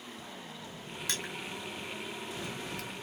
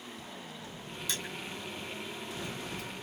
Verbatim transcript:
(no speech)